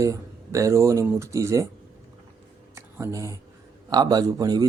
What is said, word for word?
ભૈરવોની મૂર્તિ છે અને આ બાજુ પણ એવી